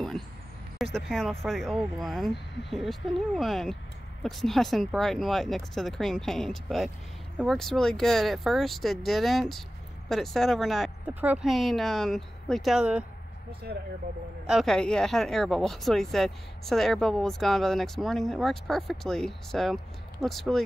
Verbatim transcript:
one. Here's the panel for the old one. Here's the new one. Looks nice and bright and white next to the cream paint, but it works really good. At first it didn't, but it sat overnight. The propane um, leaked out of the... Must have had an air bubble in there. Okay, yeah, it had an air bubble, that's what he said. So the air bubble was gone by the next morning. It works perfectly, so it looks really